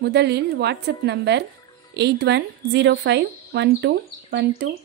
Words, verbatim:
முதலில் WhatsApp number eight one zero five one two one two